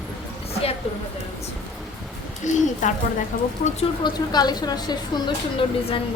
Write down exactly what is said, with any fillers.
ছিয়াত্তর হাজার আছে। তারপর দেখাবো প্রচুর প্রচুর কালেকশন আসছে, সুন্দর সুন্দর ডিজাইন